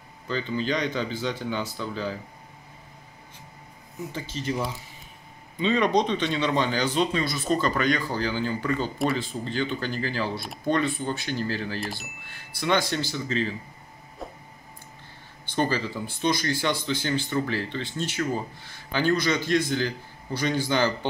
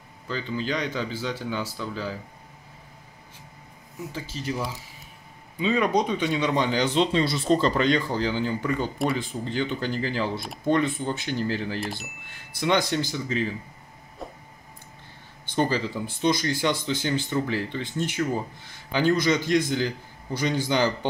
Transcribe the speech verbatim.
Поэтому я это обязательно оставляю. Ну, такие дела. Ну и работают они нормально. Азотный уже сколько проехал, я на нем прыгал по лесу, где я только не гонял уже. По лесу вообще немерено ездил. Цена семьдесят гривен. Сколько это там? сто шестьдесят — сто семьдесят рублей. То есть ничего. Они уже отъездили, уже не знаю,